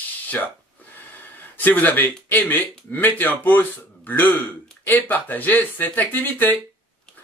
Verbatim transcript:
Si vous avez aimé, mettez un pouce bleu et partagez cette activité.